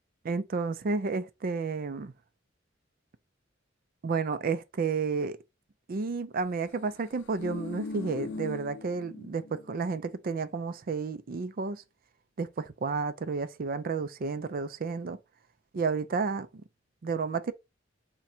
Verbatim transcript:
Entonces, este, bueno, este, y a medida que pasa el tiempo, yo me fijé, de verdad que el- después con la gente que tenía como seis hijos, después cuatro, y así van reduciendo, reduciendo. Y ahorita, de broma,